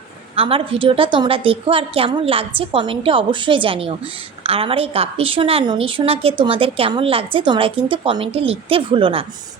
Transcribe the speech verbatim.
আমার ভিডিওটা তোমরা দেখো আর কেমন লাগছে কমেন্টে অবশ্যই জানিও। আর আমার এই গাপ্পি সোনা আর ননি সোনাকে তোমাদের কেমন লাগছে তোমরা কিন্তু কমেন্টে লিখতে ভুলো না।